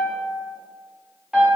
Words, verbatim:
(no speech)